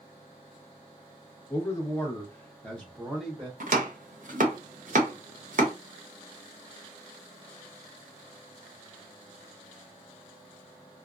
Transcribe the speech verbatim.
over the water as Brawny Beth.